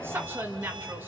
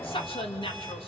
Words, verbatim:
such a natural